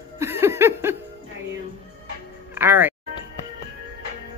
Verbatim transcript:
I am. All right.